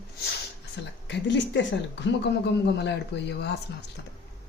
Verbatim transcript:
అసలు కదిలిస్తే చాలు గుమ్మ గుమ్మ గుమ్మ గుమ్మలాడిపోయే వాసన వస్తుంది.